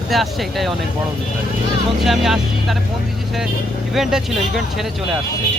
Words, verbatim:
আসছে এটাই অনেক বড় বিষয়। শুনছি আমি আসছি, তারা ফোন দিয়েছি, সে ইভেন্টে ছিল, ইভেন্ট ছেড়ে চলে আসছে।